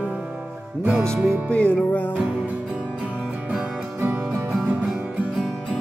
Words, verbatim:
Notice me being around.